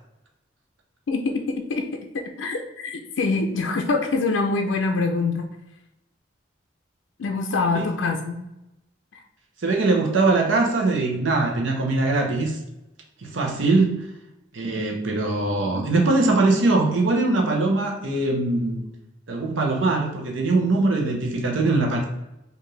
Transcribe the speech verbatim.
Sí, yo creo que es una muy buena pregunta. ¿Le gustaba tu Sí. casa? Se ve que le gustaba la casa, de, nada, tenía comida gratis y fácil, eh, pero y después desapareció. Igual era una paloma eh, de algún palomar, porque tenía un número identificatorio en la